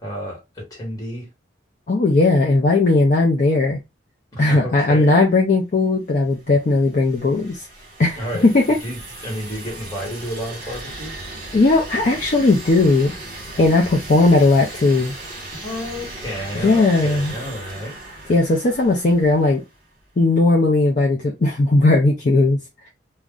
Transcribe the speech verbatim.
uh, attendee? Oh yeah, invite me and I'm there. I, I'm Okay. not bringing food, but I would definitely bring the booze. All right. Do you, I mean, do you get invited to a lot of barbecues? You know, I actually do, and I perform at a lot too. Okay. Yeah, Okay. All right. yeah. So since I'm a singer, I'm like normally invited to barbecues.